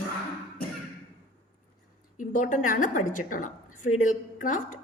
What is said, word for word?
Important ആണ്, പഠിച്ചിട്ടോണം. Friedel craft